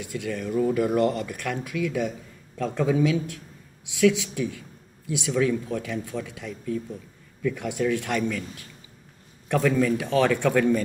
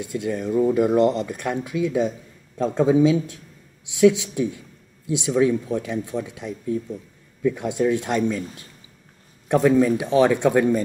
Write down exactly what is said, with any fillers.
It is a rule, the law of the country, the, the government. sixty is very important for the Thai people because the retirement, government or the government